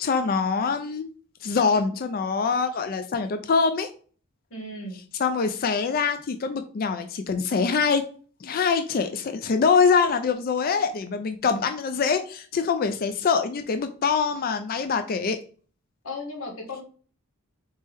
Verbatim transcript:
cho nó giòn, cho nó gọi là sao nhỉ, nó thơm ấy. Ừ. Xong rồi xé ra thì con mực nhỏ này chỉ cần xé hai hai trẻ xé, xé đôi ra là được rồi ấy, để mà mình cầm ăn cho nó dễ, chứ không phải xé sợi như cái mực to mà nãy bà kể. Ơ nhưng mà cái con